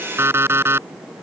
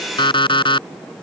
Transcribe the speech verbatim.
(no speech)